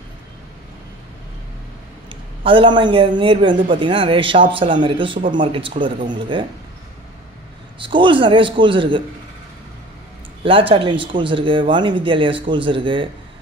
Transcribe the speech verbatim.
அது இல்லாமல் இங்கே நியர்பை வந்து பார்த்திங்கன்னா நிறைய ஷாப்ஸ் எல்லாமே இருக்குது, சூப்பர் மார்க்கெட்ஸ் கூட இருக்குது உங்களுக்கு. ஸ்கூல்ஸ் நிறைய ஸ்கூல்ஸ் இருக்குது. லாச் ஆட்லைன் ஸ்கூல்ஸ் இருக்குது, வாணி வித்யாலயா ஸ்கூல்ஸ் இருக்குது,